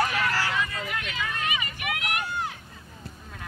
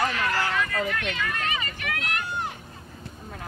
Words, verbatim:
Oh my god. Oh, they couldn't do that.